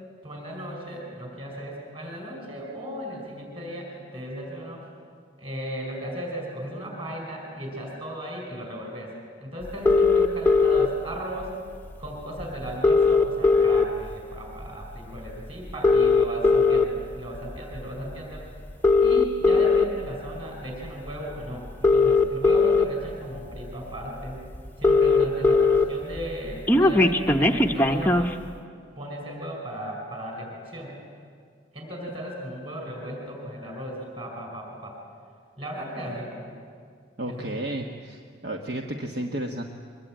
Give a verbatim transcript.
tú en la noche lo que haces, o en la noche o en el siguiente día de desayuno, eh, lo que haces es coges una paila y echas todo ahí y lo revuelves. Entonces casi siempre calientas arroz con cosas del almuerzo, o sea, carne, papa, frijoles, así, para que lo vas salteando, lo vas salteando, lo vas salteando. Y ya depende de la zona, le echan un huevo o no. Entonces el huevo se le echa como frito aparte. Siempre durante la cocción de... You have reached the message bank of... Pones el huevo para, para darle cocción. Entonces haces como un huevo revuelto con el arroz y pa, pa, pa, pa, pa. La verdad que... Ok. Fíjate que está interesante.